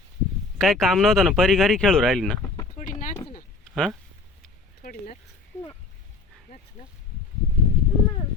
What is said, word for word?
काय काम नव्हतं ना, परी घरी खेळू राहिली ना. थोडी नाच ना. हा थोडी नाच नाच ना.